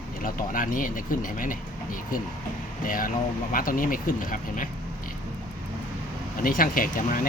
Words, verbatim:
เดี๋ยวเราต่อด้านนี้จะขึ้นเห็นไหมเนี่ยนี่ขึ้นแต่เราวัดตรงนี้ไม่ขึ้นนะครับเห็นไหมวันนี้ช่างแขกจะมา